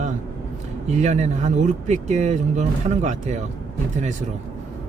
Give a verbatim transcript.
일 년에는 한 오륙백 개 정도는 파는 것 같아요, 인터넷으로.